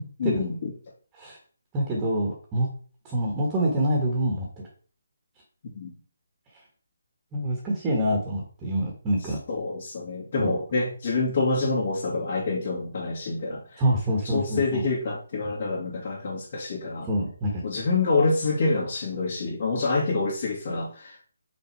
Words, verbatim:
てるの。うん、だけどもその求めてない部分も持ってる。うん、難しいなと思って今なんかそうですよね。でもね自分と同じものを持つと相手に興味持たないしみたいなそうそうそうそう調整できるかって言われたらなかなか難しいからそうなんかもう自分が折れ続けるのもしんどいし、まあ、もちろん相手が折れ続けてたら